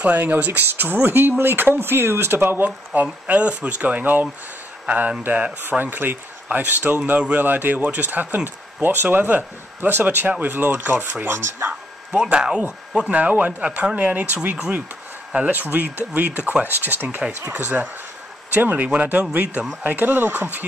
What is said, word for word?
playing I was extremely confused about what on earth was going on, and uh, frankly I've still no real idea what just happened whatsoever. But let's have a chat with Lord Godfrey. What and now? What now? What now? And apparently I need to regroup. Uh, let's read read the quest just in case, because uh, generally when I don't read them I get a little confused.